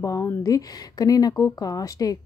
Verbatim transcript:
బాగుంది, కానీ నాకు కాస్ట్